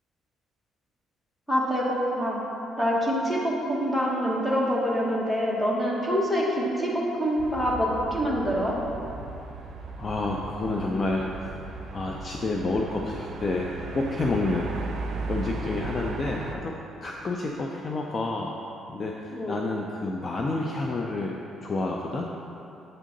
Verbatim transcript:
아, 배고파. 나 김치볶음밥 만들어 먹으려는데, 너는 평소에 김치볶음밥 어떻게 만들어? 아, 그거는 정말 아, 집에 먹을 거 없을 때 꼭 해 먹는 음식 중에 하나인데 또 가끔씩 꼭 해 먹어. 근데 응. 나는 그 마늘 향을 좋아하거든.